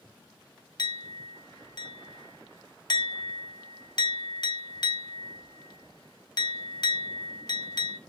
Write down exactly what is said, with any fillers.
(no speech)